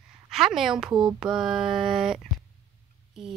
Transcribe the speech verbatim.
Hotmail pool, but